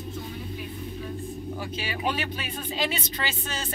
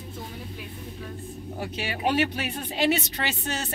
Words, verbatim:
So many places it was. Okay, all your places, any stresses,